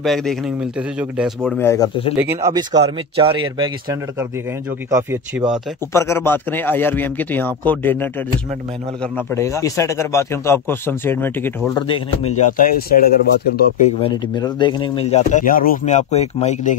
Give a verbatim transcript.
Bag देखने को मिलते थे जो कि डैशबोर्ड में आया करते थे, लेकिन अब इस कार में चार एयर बैग स्टैंडर्ड कर दिए गए हैं, जो कि काफी अच्छी बात है। ऊपर कर बात करें आई आर वी एम की, तो यहाँ आपको डेड नेट एडजस्टमेंट मैनुअल करना पड़ेगा। इस साइड अगर बात करें तो आपको सनसेट में टिकट होल्डर देखने को मिल जाता है। इस साइड अगर बात करें तो आपको एक वैनिटी मिरर देखने को मिल जाता है। यहाँ रूफ में आपको एक माइक